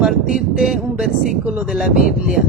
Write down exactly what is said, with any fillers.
compartirte un versículo de la Biblia.